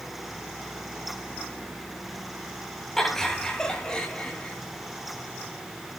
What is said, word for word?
(no speech)